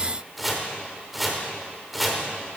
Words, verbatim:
(no speech)